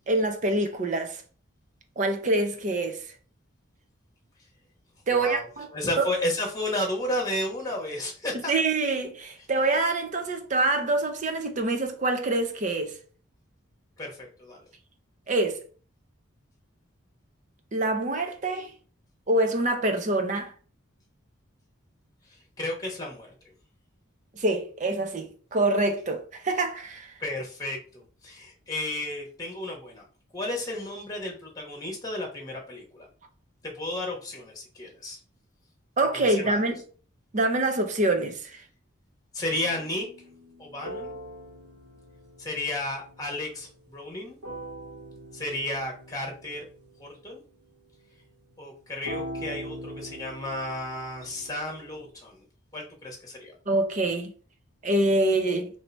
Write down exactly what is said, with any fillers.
en las películas, ¿cuál crees que es? Te voy a... Wow. Esa fue, esa fue una dura de una vez. Sí, te voy a dar entonces, te voy a dar dos opciones y tú me dices cuál crees que es. Perfecto, dale. ¿Es la muerte o es una persona? Creo que es la muerte. Sí, es así, correcto. Perfecto. Eh, tengo una buena. ¿Cuál es el nombre del protagonista de la primera película? Te puedo dar opciones si quieres. Ok, dame, dame las opciones. ¿Sería Nick O'Bannon? ¿Sería Alex Browning? ¿Sería Carter Horton? O creo que hay otro que se llama Sam Lowton. ¿Cuál tú crees que sería? Ok. Eh,